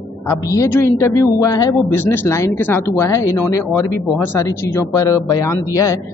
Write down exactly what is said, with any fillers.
अब ये जो इंटरव्यू हुआ है वो बिज़नेस लाइन के साथ हुआ है। इन्होंने और भी बहुत सारी चीज़ों पर बयान दिया है।